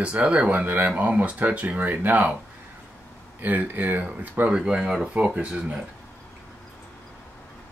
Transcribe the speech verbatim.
This other one that I'm almost touching right now, is, is, it's probably going out of focus, isn't it?